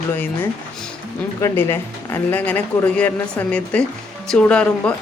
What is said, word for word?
ഇന്ന് കണ്ടില്ലേ, നല്ല അങ്ങനെ കുറുകി വരുന്ന സമയത്ത് ചൂടാറുമ്പോൾ